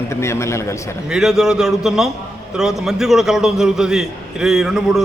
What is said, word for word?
మంత్రిని ఎమ్మెల్యేలు కలిశారు. మీడియా ద్వారా అడుగుతున్నాం, తర్వాత మంత్రి కూడా కలవడం జరుగుతుంది. ఈ రెండు మూడు